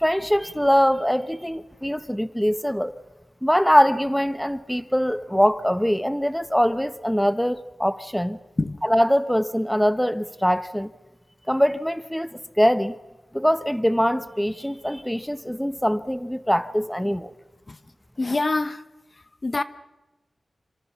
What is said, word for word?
Friendships, love, everything feels replaceable. One argument and people walk away, and there is always another option, another person, another distraction. Commitment feels scary because it demands patience, and patience isn't something we practice anymore. Yeah, that